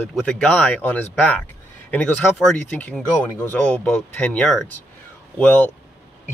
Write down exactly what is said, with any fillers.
with a guy on his back. And he goes, how far do you think you can go? And he goes, oh, about ten yards. Well,